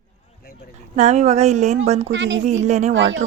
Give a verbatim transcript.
ನಾವಿವಾಗ ಇಲ್ಲೇನು ಬಂದು ಕೂತಿದ್ದೀವಿ, ಇಲ್ಲೇ ವಾಟರ್